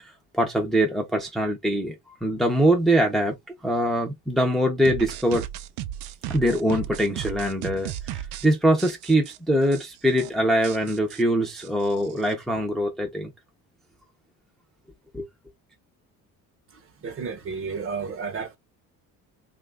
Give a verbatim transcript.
parts of their uh, personality. The more they adapt, uh, the more they discover their own potential, and uh, this process keeps their spirit alive and fuels uh, lifelong growth, I think. Definitely, uh, adapt.